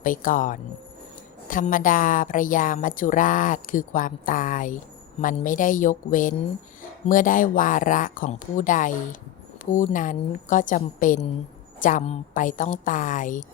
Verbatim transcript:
ไปก่อนธรรมดาพระยามัจจุราชคือความตายมันไม่ได้ยกเว้นเมื่อได้วาระของผู้ใดผู้นั้นก็จำเป็นจำไปต้องตาย